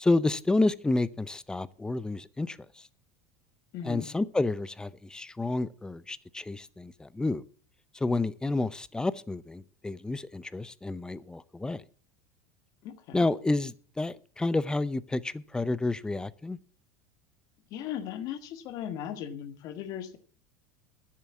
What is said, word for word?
So the stillness can make them stop or lose interest. And Hmm. some predators have a strong urge to chase things that move. So when the animal stops moving, they lose interest and might walk away. Okay. Now, is that kind of how you pictured predators reacting? Yeah, that matches what I imagined. And predators